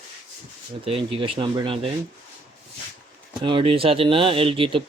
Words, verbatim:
Ito yung Gcash number natin. Ang order sa atin na L G to